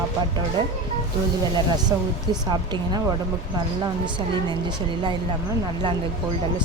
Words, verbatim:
சாப்பாட்டோட தூது வெள்ளை ரசம் ஊற்றி சாப்பிட்டிங்கன்னா உடம்புக்கு நல்லா வந்து சளி நெஞ்சு சளிலாம் இல்லாமல் நல்லா அந்த கோல்டெல்லாம்